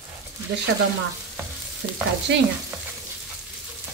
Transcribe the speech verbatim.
Deixa dar uma fritadinha.